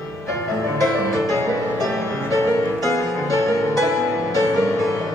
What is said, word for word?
(no speech)